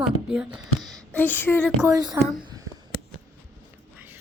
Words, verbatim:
patlıyor. Ben şöyle koysam.